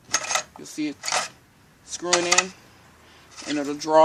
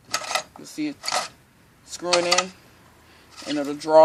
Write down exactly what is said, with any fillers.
You'll see it screwing in, and it'll draw